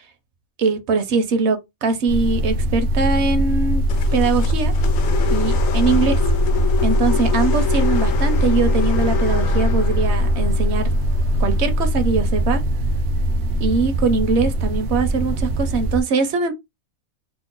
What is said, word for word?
eh, por así decirlo, casi experta en pedagogía y en inglés. Entonces ambos sirven bastante. Yo teniendo la pedagogía podría enseñar cualquier cosa que yo sepa y con inglés también puedo hacer muchas cosas. Entonces eso me